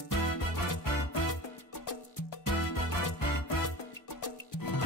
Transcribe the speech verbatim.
(no speech)